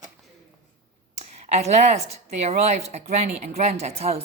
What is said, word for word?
At last they arrived at Granny and Grandad's house.